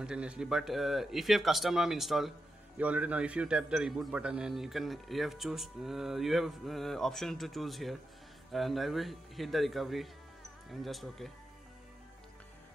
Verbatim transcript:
simultaneously. But uh, if you have custom ROM installed, you already know, if you tap the reboot button and you can you have choose uh, you have uh, option to choose here, and I will hit the recovery and just okay.